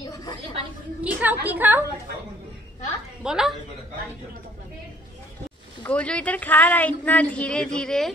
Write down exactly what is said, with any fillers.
কি খাও কি খাও बोलो। गोलू इधर खा रहा है इतना धीरे धीरे।